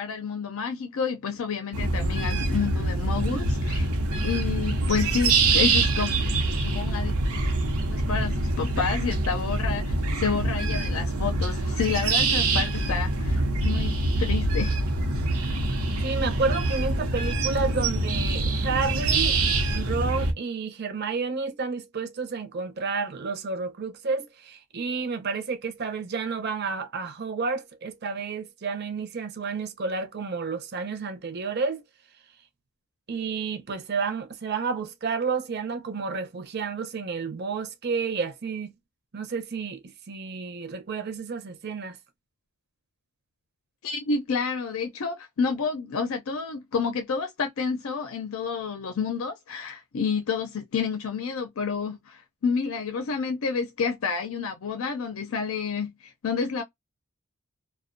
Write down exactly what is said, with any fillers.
al mundo mágico y pues obviamente también al mundo de moguls. Y pues sí, eso es como una dificultad para sus papás y hasta borra, se borra ella de las fotos. Sí, la verdad esa parte está muy triste. Sí, me acuerdo que en esta película es donde Harry, Ron y Hermione están dispuestos a encontrar los Horrocruxes y me parece que esta vez ya no van a, a Hogwarts, esta vez ya no inician su año escolar como los años anteriores y pues se van, se van a buscarlos y andan como refugiándose en el bosque y así, no sé si, si recuerdes esas escenas. Sí, claro, de hecho, no puedo, o sea, todo, como que todo está tenso en todos los mundos y todos se- tienen mucho miedo, pero milagrosamente ves que hasta hay una boda donde sale, donde es la